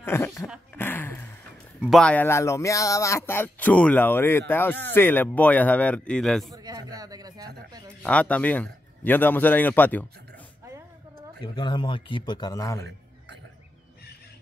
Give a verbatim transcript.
Vaya, la lomeada va a estar chula ahorita. Yo sí les voy a saber y les... Ah, también. ¿Y dónde vamos a hacer ahí en el patio? ¿Y por qué no hacemos aquí, pues, carnal?